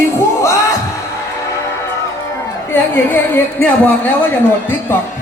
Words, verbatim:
คู่วะเอียงเอียงเอียงเนี่ยบอกแล้วว่าอย่าโหลดติ๊กต็อก